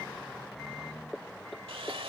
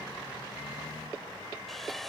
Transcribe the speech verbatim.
(no speech)